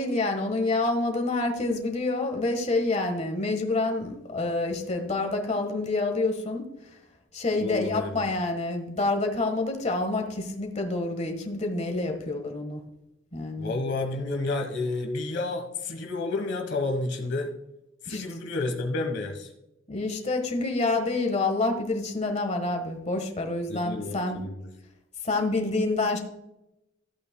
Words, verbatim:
yani onun yağ olmadığını herkes biliyor ve şey yani mecburen e, işte darda kaldım diye alıyorsun. Şeyde Doğru yapma yani. yani. Darda kalmadıkça almak kesinlikle doğru değil. Kim bilir neyle yapıyorlar onu. Yani. Vallahi bilmiyorum ya, e, bir yağ su gibi olur mu ya tavanın içinde? Su gibi duruyor resmen, bembeyaz. İşte çünkü yağ değil o. Allah bilir içinde ne var abi. Boş ver, o yüzden sen sen bildiğinden